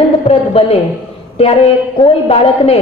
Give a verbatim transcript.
આનંદપ્રદ બને ત્યારે કોઈ બાળકને